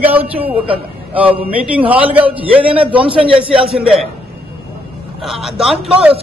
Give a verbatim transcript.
కావచ్చు, ఒక meeting hall కావచ్చు, ఏదైనా ధ్వంసం చేసేయాల్సిందే. దాంట్లో